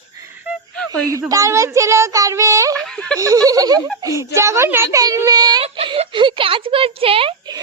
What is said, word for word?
তারপর ছেলেও কাটবে, যখন না কাটবে কাজ করছে